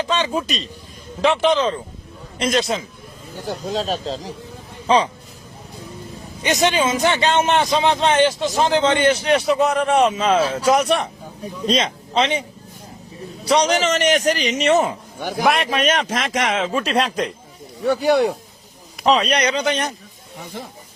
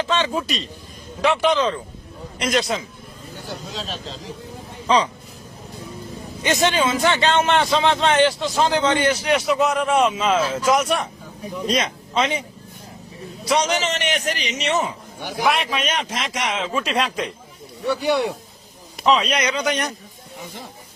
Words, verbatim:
पार गुटी डाक्टरहरू इन्जेक्सन यसरी हुन्छ गाउँमा समाजमा यस्तो सधैँभरि यस्तो यस्तो गरेर चल्छ यहाँ अनि चल्दैन भने यसरी हिँड्ने हो बाइकमा यहाँ फ्याँक गुटी फ्याँक्दै यो के हो यो अँ यहाँ हेर्नु त यहाँ